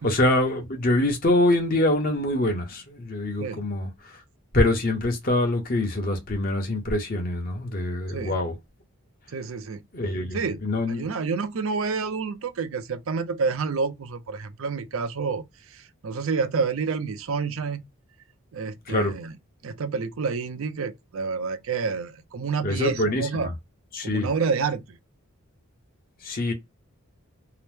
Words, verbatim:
O sea, yo he visto hoy en día unas muy buenas, yo digo Sí, como, pero siempre está lo que dices, las primeras impresiones, ¿no? De, de sí, wow. sí, sí, sí. Eh, Sí, no, hay una, hay unos que uno ve de adulto que, que ciertamente te dejan locos. O sea, por ejemplo, en mi caso, no sé si ya te va a Little Miss Sunshine, este, claro, esta película indie que de verdad que es como una esa es pieza, ¿no? O sea, buenísima. como una Sí, obra de arte. sí,